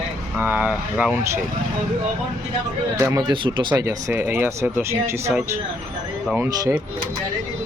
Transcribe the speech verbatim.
আর round shape. এটার মধ্যে ছোটো সাইজ আছে, এই আছে দশ ইঞ্চি সাইজ রাউন্ড শেপ।